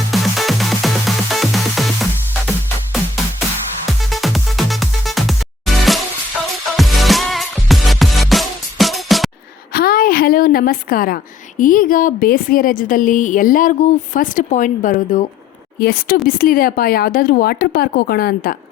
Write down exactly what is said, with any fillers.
Hello ನಮಸ್ಕಾರ. ಈಗ ಬೇಸಿಗೆ ರಜದಲ್ಲಿ ಎಲ್ಲರಿಗೂ ಫಸ್ಟ್ ಪಾಯಿಂಟ್ ಬರೋದು ಎಷ್ಟು ಬಿಸಿಲಿದೆ ಅಪ್ಪ, ಯಾವುದಾದ್ರೂ ವಾಟರ್ ಪಾರ್ಕ್ ಹೋಗೋಣ ಅಂತ.